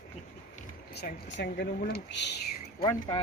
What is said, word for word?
Isang, isang ganun mo lang. one, five.